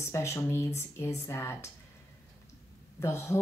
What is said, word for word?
special needs is that the whole